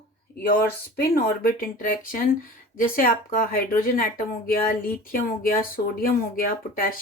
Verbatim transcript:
your spin orbit interaction, जैसे आपका hydrogen atom हो गया, लिथियम हो गया, सोडियम हो गया, पोटेशियम